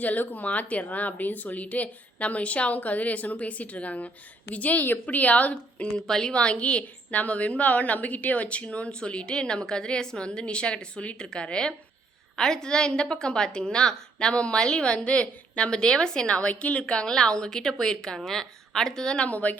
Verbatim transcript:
அளவுக்கு மாற்றிடுறேன் அப்படின்னு சொல்லிட்டு நம்ம நிஷாவும் கதிரேசனும் பேசிகிட்டு இருக்காங்க. விஜய் எப்படியாவது பழி வாங்கி நம்ம வெண்பாவை நம்பிக்கிட்டே வச்சுக்கணும்னு சொல்லிட்டு நம்ம கதிரேசன் வந்து நிஷா கிட்ட சொல்லிட்டு இருக்காரு. அடுத்ததாக இந்த பக்கம் பார்த்திங்கன்னா நம்ம மல்லி வந்து நம்ம தேவசேனா வக்கீல் இருக்காங்கள அவங்கக்கிட்ட போயிருக்காங்க. அடுத்ததாக நம்ம வக்கீல்